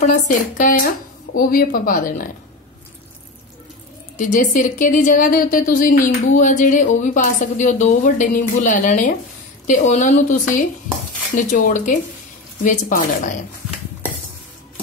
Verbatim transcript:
अपना सिरका आ वो भी आपां पा देना है। ते जे सिरके की जगह के उत्ते तुसीं नींबू आ जिहड़े वो भी पा सकदे हो। दो वड्डे नींबू लै लैणे आ ते उहनां नूं तुसीं निचोड़ के विच पा लेना है।